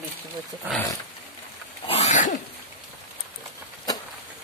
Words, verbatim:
দেখতে পাচ্ছি